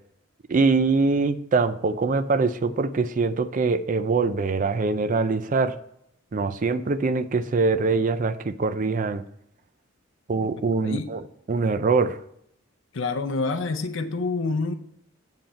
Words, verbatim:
Y tampoco me pareció porque siento que es volver a generalizar. No siempre tienen que ser ellas las que corrijan u- un, Y un error. claro, me vas a decir que tú